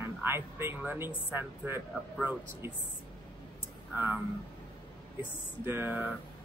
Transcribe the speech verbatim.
And I think learning-centered approach is um, is the